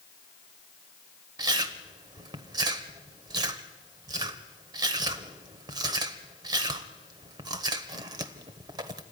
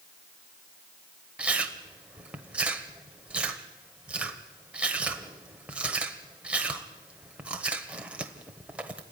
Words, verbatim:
(no speech)